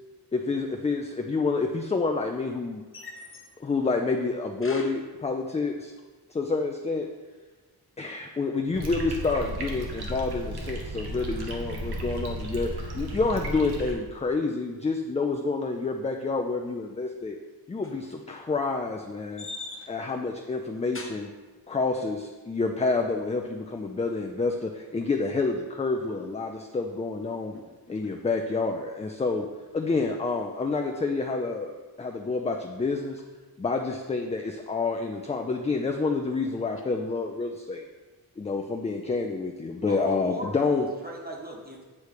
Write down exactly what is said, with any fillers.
if it's if it's if you want if you're someone like me who who like maybe avoided politics to a certain extent, when, when you really start getting involved in the sense of really knowing what's going on in your, you, you don't have to do anything crazy. Just know what's going on in your backyard, wherever you invested. You will be surprised, man, at how much information crosses your path that will help you become a better investor and get ahead of the curve with a lot of stuff going on in your backyard. And so, again, um, I'm not gonna tell you how to how to go about your business, but I just think that it's all intertwined. But again, that's one of the reasons why I fell in love with real estate. You know, if I'm being candid with you, but uh, don't. Right, like, look, if